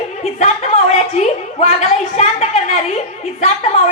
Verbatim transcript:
ही जात मावळ्याची, वाघाला शांत करणारी ही जात मावळ्या